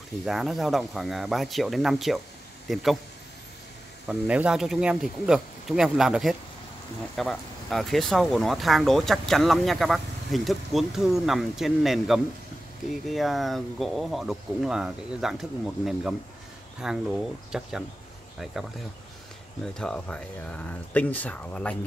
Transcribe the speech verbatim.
thì giá nó dao động khoảng ba triệu đến năm triệu tiền công. Còn nếu giao cho chúng em thì cũng được, chúng em làm được hết. Đấy, các bạn. Ở phía sau của nó thang đố chắc chắn lắm nha các bác. Hình thức cuốn thư nằm trên nền gấm. Cái, cái uh, gỗ họ đục cũng là cái dạng thức một nền gấm. Thang đố chắc chắn. Đấy các bác thấy không? Người thợ phải uh, tinh xảo và lành